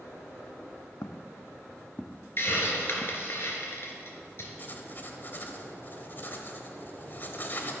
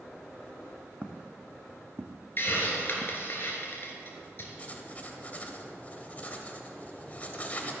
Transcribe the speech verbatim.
(no speech)